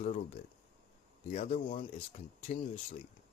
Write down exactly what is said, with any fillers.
a little bit. The other one is continuously